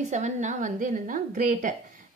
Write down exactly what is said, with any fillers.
seven வந்து என்னன்னா greater